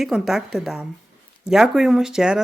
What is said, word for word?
Всі контакти дам. Дякуємо ще раз.